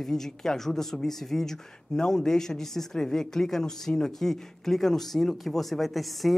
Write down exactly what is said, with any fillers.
vídeo, que ajuda a subir esse vídeo. Não deixa de se inscrever, clica no sino aqui, clica no sino que você vai ter sempre